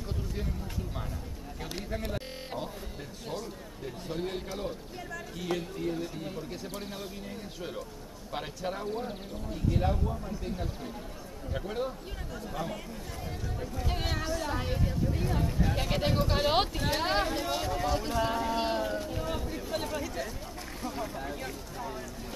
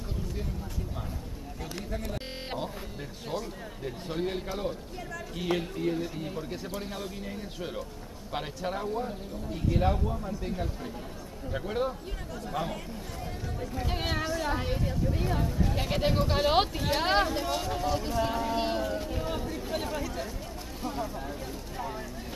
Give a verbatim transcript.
construcciones musulmanas que utilizan el ¿no? del sol, del sol y del calor. ¿Y, el, y, el, y por qué se ponen adoquines en el suelo? Para echar agua y que el agua mantenga el fresco. ¿De acuerdo? Vamos. Ya que tengo calor, tía.